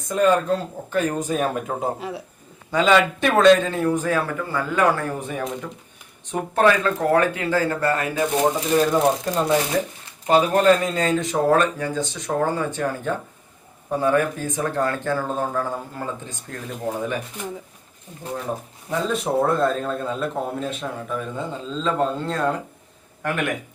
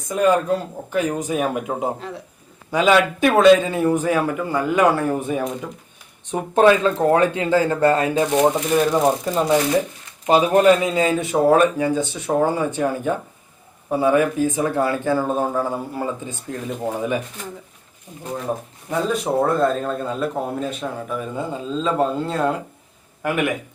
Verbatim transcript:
എല്ലാവർക്കും ഒക്കെ യൂസ് ചെയ്യാൻ പറ്റും കേട്ടോ. നല്ല അടിപൊളിയായിട്ട് തന്നെ യൂസ് ചെയ്യാൻ പറ്റും, നല്ലവണ്ണം യൂസ് ചെയ്യാൻ പറ്റും. സൂപ്പർ ആയിട്ടുള്ള ക്വാളിറ്റി ഉണ്ട് അതിന്റെ അതിന്റെ ബോട്ടത്തിൽ വരുന്ന വർക്ക് നന്നായിട്ടുണ്ട്. അപ്പൊ അതുപോലെ തന്നെ ഇനി അതിന്റെ ഷോള് ഞാൻ ജസ്റ്റ് ഷോളെന്ന് വെച്ച് കാണിക്കാം. അപ്പൊ നിറയെ പീസുകൾ കാണിക്കാനുള്ളത് കൊണ്ടാണ് നമ്മൾ ഇത്തിരി സ്പീഡിൽ പോണത് അല്ലേ. അപ്പോൾ വേണ്ടോ നല്ല ഷോള് കാര്യങ്ങളൊക്കെ നല്ല കോമ്പിനേഷൻ ആണ് കേട്ടോ വരുന്നത്, നല്ല ഭംഗിയാണ് കണ്ടില്ലേ.